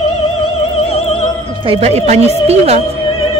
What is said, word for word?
Tutaj pani śpiewa.